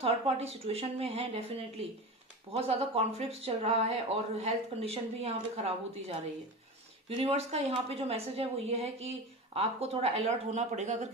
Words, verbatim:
Third party situation में है definitely, बहुत ज्यादा कॉन्फ्लिक्ट चल रहा है और हेल्थ कंडीशन भी यहाँ पे खराब होती जा रही है। यूनिवर्स का यहाँ पे जो मैसेज है वो ये है कि आपको थोड़ा अलर्ट होना पड़ेगा। अगर